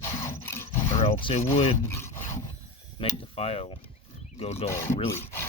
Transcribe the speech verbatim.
or else it would make the file go dull really